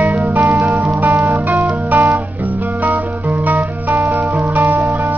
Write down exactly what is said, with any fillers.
(no speech)